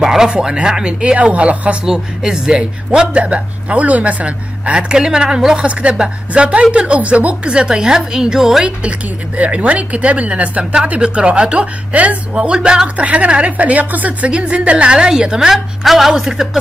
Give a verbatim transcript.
بعرفه انا هعمل ايه او هلخص له ازاي. وابدا بقى اقول له مثلا هتكلم انا عن ملخص كتاب بقى ذا تايتل اوف ذا بوك ذات اي هاف انجويد، عنوان الكتاب اللي انا استمتعت بقراءته از، واقول بقى اكتر حاجه انا عارفها اللي هي قصه سجين زندا اللي عليا، تمام؟ او عاوز تكتب